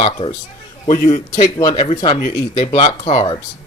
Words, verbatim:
blockers, where you take one every time you eat. They block carbs.